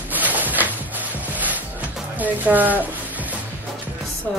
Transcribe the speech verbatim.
I got some